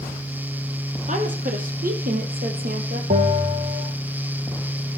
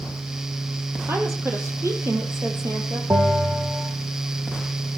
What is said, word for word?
I just put a squeak in it, said Santa.